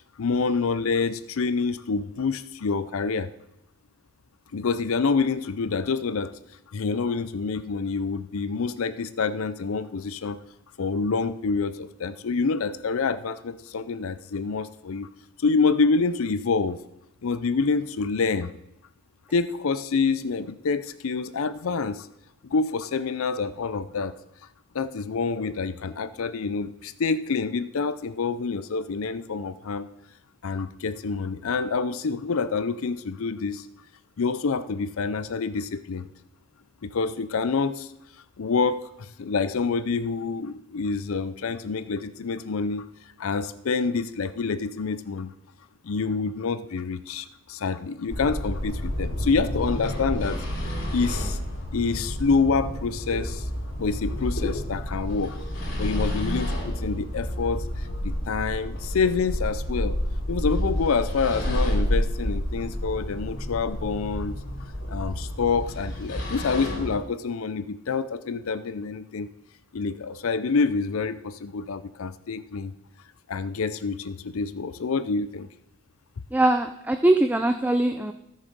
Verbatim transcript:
more knowledge, trainings to boost your career. Because if you're not willing to do that, just know that you're not willing to make money, you would be most likely stagnant in one position for long periods of time. So you know that career advancement is something that is a must for you. So you must be willing to evolve, you must be willing to learn, take courses, maybe tech skills, advance, go for seminars and all of that. That is one way that you can actually, you know, stay clean without involving yourself in any form of harm and getting money. And I will say for people that are looking to do this, you also have to be financially disciplined, because you cannot work like somebody who is um, trying to make legitimate money and spend it like illegitimate money. You would not be rich, sadly. You can't compete with them. So you have to understand that it's a slower process, but it's a process that can work. But you must be willing to put in the effort, the time, savings as well. Even some people go as far as now investing in things called the mutual bonds, um, stocks, and the like. These are ways people have gotten money without actually dabbling in anything illegal. So I believe it's very possible that we can stay clean and get rich into this world. So what do you think? Yeah, I think you can actually um,